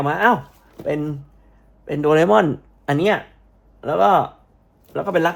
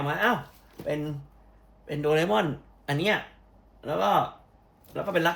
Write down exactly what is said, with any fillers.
มาเอ้าเป็นเป็นโดเรมอนอันเนี้ยแล้วก็แล้วก็เป็นลัก